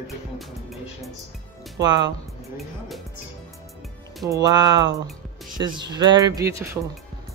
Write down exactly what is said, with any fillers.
different combinations. Wow. And there you have it. Wow. She's very beautiful.